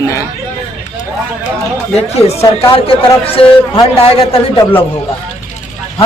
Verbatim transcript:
देखिए, सरकार के तरफ से फंड आएगा तभी डेवलप होगा।